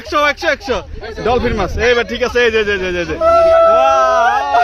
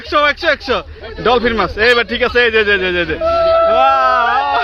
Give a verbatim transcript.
একশো একশো একশো ডলফিন মাছ এইবার ঠিক আছে এই যে